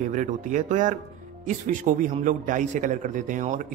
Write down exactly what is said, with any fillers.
Favourite होती है। तो यार इस फिश को भी हम लोग डाई से कलर कर देते हैं और